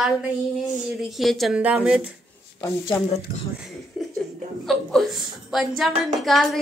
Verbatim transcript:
डाल रही हैं। ये देखिए चंदामृत, पंचामृत कहा पंचामृत निकाल रही